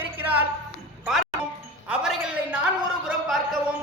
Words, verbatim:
இருக்கிறார். அவர்களை நான் ஒரு புறம் பார்க்கவும்